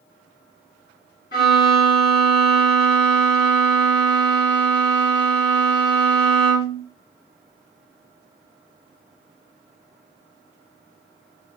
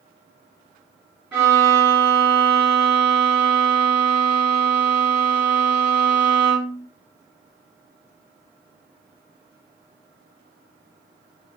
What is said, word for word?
(no speech)